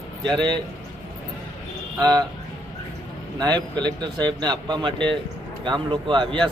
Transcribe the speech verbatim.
જ્યારે આ નાયબ કલેક્ટર સાહેબને આપવા માટે ગામ લોકો આવ્યા